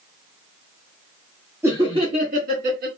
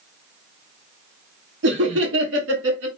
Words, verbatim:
(no speech)